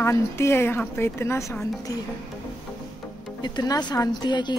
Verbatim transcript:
शांति है यहाँ पे, इतना शांति है, इतना शांति है कि